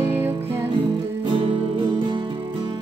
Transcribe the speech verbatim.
you can do.